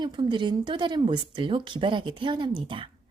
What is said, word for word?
용품들은 또 다른 모습들로 기발하게 태어납니다.